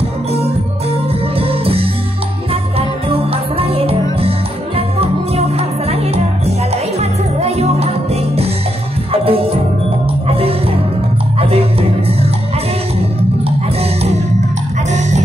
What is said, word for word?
(no speech)